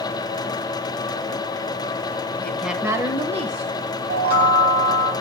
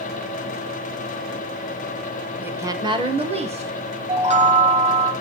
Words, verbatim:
It can't matter in the least.